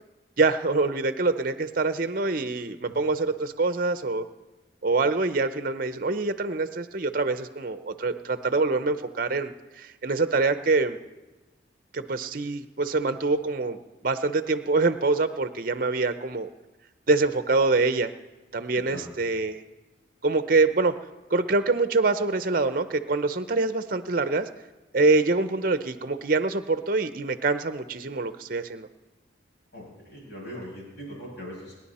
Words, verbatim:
ya, olvidé que lo tenía que estar haciendo y me pongo a hacer otras cosas o, o algo y ya al final me dicen, oye, ya terminaste esto y otra vez es como otra, tratar de volverme a enfocar en, en esa tarea que, que pues sí, pues se mantuvo como bastante tiempo en pausa porque ya me había como desenfocado de ella. También Claro. este, como que, bueno, creo, creo que mucho va sobre ese lado, ¿no? Que cuando son tareas bastante largas, eh, llega un punto en el que como que ya no soporto y, y me cansa muchísimo lo que estoy haciendo. Ok, ya veo y entiendo, ¿no? Que a veces